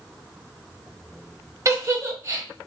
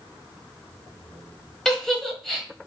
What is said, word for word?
(no speech)